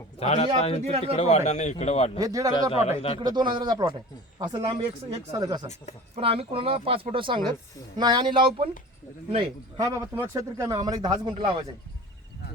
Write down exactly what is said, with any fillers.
तिकडे वाढणार नाही, इकडे वाढणार. हे दीड हजार प्लॉट आहे, तिकडे दोन हजाराचा प्लॉट आहे. असं लांब एक एक सलग असं. पण आम्ही कोणाला पाच फोटो सांगत नाही आणि लावू पण नाही. हा बाबा तुम्हाला क्षेत्र काय आम्हाला एक दहाच गुंठ लावायचं आहे.